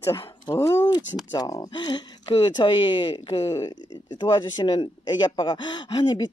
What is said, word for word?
진짜 어 진짜 그 저희 그 도와주시는 애기 아빠가 아니 밑